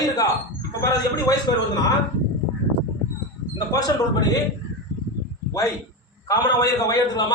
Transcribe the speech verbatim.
இருக்கா இப்போ பாரு அது எப்படி y ஸ்கொயர் வருதுன்னா இந்த பர்சன்ட் ரூல் படி y காமனா y இருக்கா y எடுத்துக்கலாமா